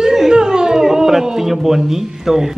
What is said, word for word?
Não. Um pratinho bonito.